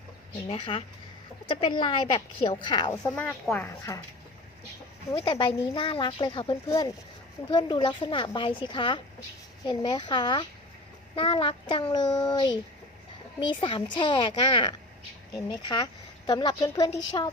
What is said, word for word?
เห็นไหมคะจะเป็นลายแบบเขียวขาวซะมากกว่าค่ะอุ้ยแต่ใบนี้น่ารักเลยค่ะเพื่อนๆเพื่อนๆดูลักษณะใบสิคะเห็นไหมคะน่ารักจังเลยมีสามแฉกอ่ะเห็นไหมคะสำหรับเพื่อนๆที่ชอบ